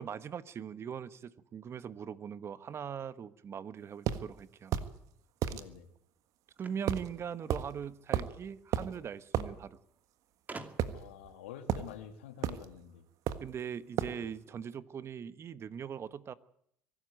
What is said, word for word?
마지막 질문, 이거는 진짜 좀 궁금해서 물어보는 거 하나로 좀 마무리를 해보도록 할게요. 네네. 투명 인간으로 하루 살기, 하늘을 날 수 있는 하루. 아, 어렸을 때 많이 상상해봤는데. 근데 이제 전제 조건이 이 능력을 얻었다